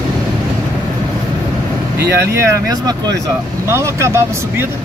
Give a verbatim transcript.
E ali era a mesma coisa, ó. Mal acabava a subida,